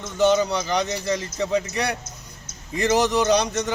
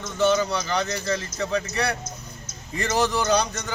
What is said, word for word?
ద్వారా మాకు ఆదేశాలు ఇచ్చేప్పటికే ఈరోజు రామచంద్ర